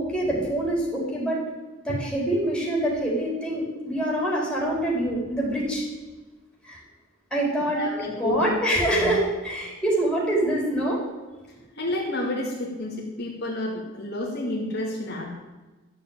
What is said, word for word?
Okay, that phone is okay, but that heavy mission, that heavy thing, we are all surrounded you in the bridge. I thought, what? Yes, what is this? No? And like nowadays, with music, people are losing interest in art.